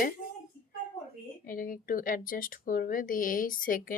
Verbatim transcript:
এটাকে একটু অ্যাডজাস্ট করবে দিয়ে এই সেকেন্ড